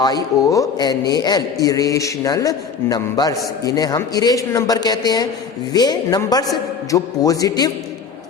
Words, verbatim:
I O N A L, irrational numbers. इन्हें हम irrational number कहते हैं। वे नंबर्स जो पॉजिटिव